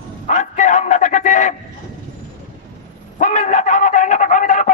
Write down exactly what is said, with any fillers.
আজকে আমরা দেখেছি কুমিল্লাতে আমাদের নেতা কর্মীদের